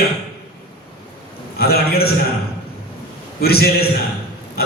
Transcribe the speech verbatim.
അത് അടിയുടെ സ്നാനം, കുരിശിലെ സ്നാനം.